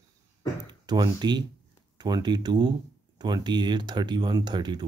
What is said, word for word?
Twenty, twenty two, twenty eight, thirty one, thirty two.